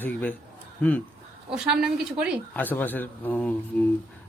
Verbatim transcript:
শিখবে হুম ওর সামনে আমি কিছু করি আশেপাশের